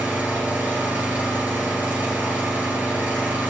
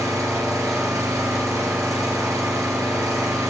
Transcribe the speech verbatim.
(no speech)